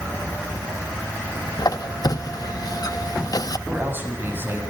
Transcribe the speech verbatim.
What else would we say?